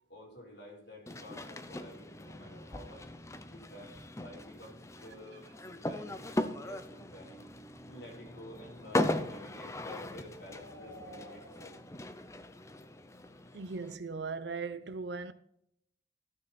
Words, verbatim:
also realize that you can't and life becomes uh, letting go and learning Yes, you are right, true. And